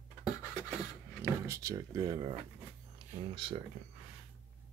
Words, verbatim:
Let's check that out. One second.